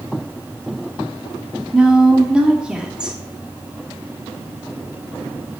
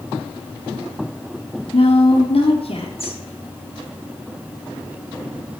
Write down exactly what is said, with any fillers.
No, not yet.